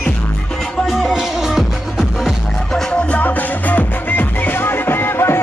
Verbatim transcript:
(no speech)